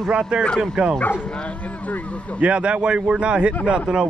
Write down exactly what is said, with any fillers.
Right there at them cones. Uh, in the tree. Let's go. Yeah, that way we're not hitting nothing over.